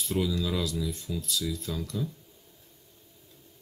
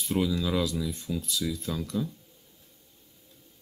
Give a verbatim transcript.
устроены на разные функции танка.